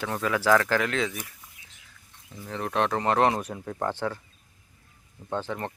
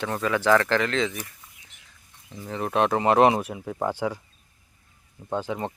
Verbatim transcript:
ખેતરમાં પહેલાં જાર કરેલી હતી અને રોટાવેટર મારવાનું છે ને પછી પાછળ પાછળમાં